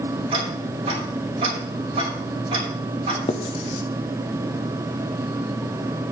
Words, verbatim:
(no speech)